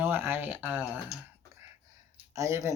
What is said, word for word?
know, I uh, I even